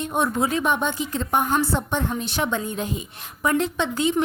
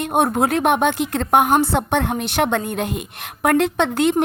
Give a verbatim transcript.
और भोले बाबा की कृपा हम सब पर हमेशा बनी रहे। पंडित प्रदीप